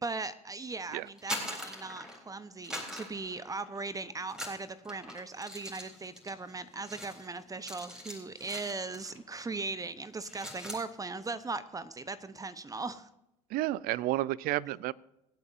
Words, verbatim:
But yeah, yeah, I mean, definitely not clumsy to be operating outside of the parameters of the United States government as a government official who is creating and discussing more plans. That's not clumsy. That's intentional. Yeah, and one of the cabinet members